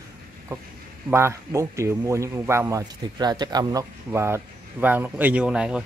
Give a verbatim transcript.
có ba bốn triệu mua những con vang mà thực ra chắc âm nó và vang nó cũng y như con này thôi.